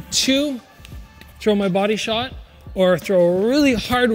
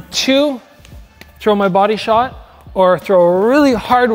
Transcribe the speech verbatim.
two, throw my body shot, or throw a really hard